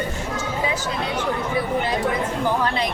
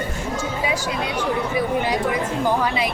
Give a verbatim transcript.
চিত্রা সেনের চরিত্রে অভিনয় করেছি মহানায়িকা